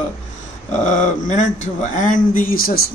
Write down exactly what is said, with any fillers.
uh, minute and the